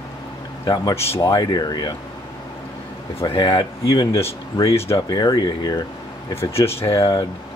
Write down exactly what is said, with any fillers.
that much slide area. If it had even this raised up area here, if it just had